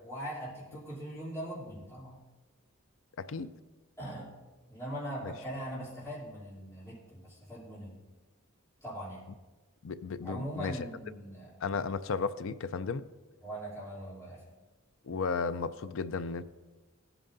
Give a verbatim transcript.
وهتيك توك طول اليوم ده مدمن طبعا. اكيد. انما انا بتكلم، ماشي. انا بستفاد من النت، بستفاد من ال... طبعا يعني. ب... ب... ب... عموما. ماشي يا فندم. انا انا اتشرفت بيك يا فندم، وانا كمان والله يا فندم. ومبسوط جدا ان